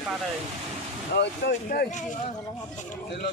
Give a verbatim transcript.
Rồi, tôi, tôi.